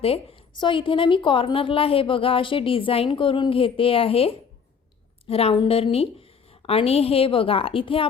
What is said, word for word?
ते सो इथे ना मी कॉर्नरला हे बघा असे डिझाईन करून घेते आहे राउंडरनी। आणि हे बघा इथे